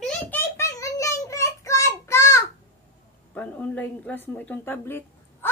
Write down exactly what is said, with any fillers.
Tablet kay pan-online class ko adto. Pan-online class mo itong tablet?